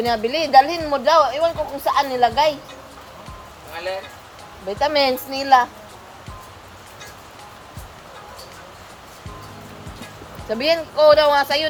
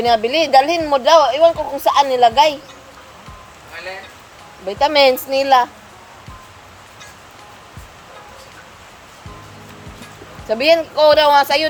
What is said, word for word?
Pinabili, dalhin mo daw. Iwan ko kung saan nilagay. Alin? Vitamins nila. Sabihin ko daw nga sa'yo,